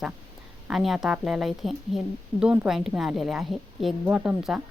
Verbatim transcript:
आणि आता आपल्याला इथे हे दोन पॉईंट मिळालेले आहे, एक बॉटमचा